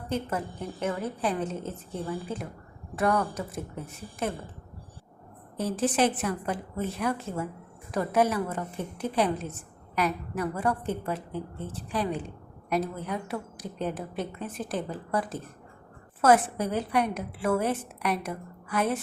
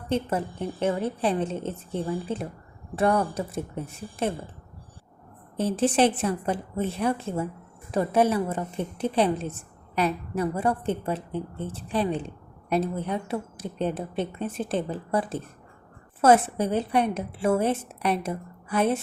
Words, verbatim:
people in every family is given below. Draw up the frequency table. In this example, we have given total number of fifty families and number of people in each family, and we have to prepare the frequency table for this. First, we will find the lowest and the highest